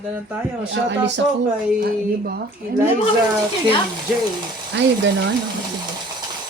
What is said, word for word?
Ganun tayo. Shout out po kay Eliza K J. Ay, gano'n?